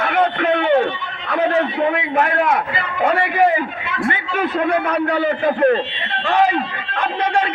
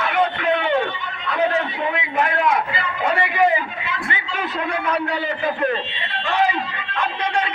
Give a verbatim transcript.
আঘাত করলো আমাদের শ্রমিক ভাইরা অনেকে মৃত্যুর সাথে বান্ধা লড়তেছে। তাই আপনাদের